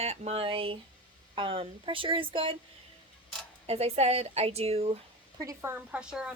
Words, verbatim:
that my um, pressure is good. As I said, I do pretty firm pressure on